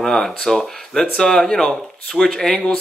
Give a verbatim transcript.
on. So let's uh, you know, switch angles.